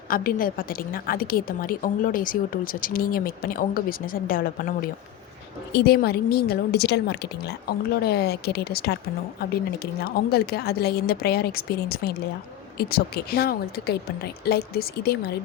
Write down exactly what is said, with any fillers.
அப்படின்றத பார்த்துட்டிங்கன்னா அதுக்கேற்ற மாதிரி உங்களோட எஸ்இஓ டூல்ஸ் வச்சு நீங்கள் மேக் பண்ணி உங்கள் பிஸ்னஸை டெவலப் பண்ண முடியும். இதே மாதிரி நீங்களும் டிஜிட்டல் மார்க்கெட்டிங்கில் உங்களோட கெரியரை ஸ்டார்ட் பண்ணணும் அப்படின்னு நினைக்கிறீங்களா? உங்களுக்கு அதில் எந்த ப்ரையர் எக்ஸ்பீரியன்ஸுமே இல்லையா? இட்ஸ் ஓகே, நான் உங்களுக்கு கைட் பண்ணுறேன். லைக் திஸ் இதே மாதிரி